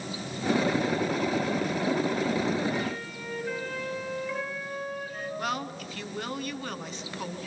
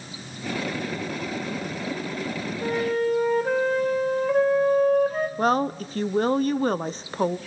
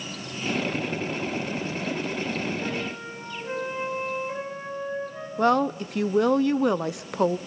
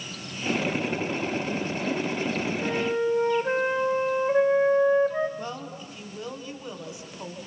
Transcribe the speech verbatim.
Well, if you will, you will, I suppose.